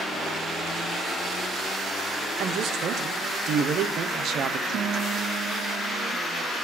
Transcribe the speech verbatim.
I'm just twenty. Do you really think I should have a